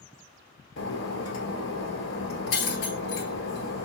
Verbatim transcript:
(no speech)